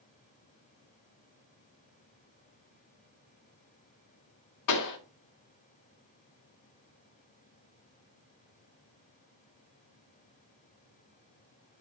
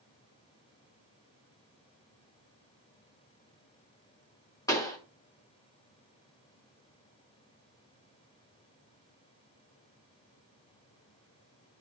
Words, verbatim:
(no speech)